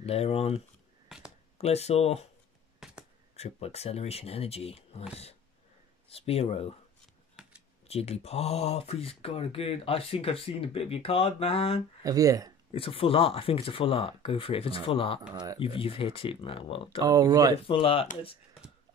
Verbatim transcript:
Later on, Gliscor, triple acceleration energy, nice. Spearow, Jigglypuff, he's got a good. I think I've seen a bit of your card, man. Have you? It's a full art. I think it's a full art. Go for it. If it's all a full right. art, right. you've you've hit it, man. Well done. Oh, you've right. Hit a full art. Let's